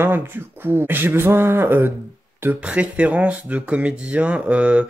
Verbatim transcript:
Du coup, j'ai besoin euh, de préférence de comédiens euh,